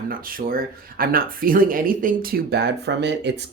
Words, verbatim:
I'm not sure. I'm not feeling anything too bad from it. It's